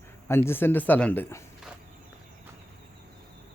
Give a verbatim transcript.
അഞ്ച് സെൻറ്റ് സ്ഥലമുണ്ട്.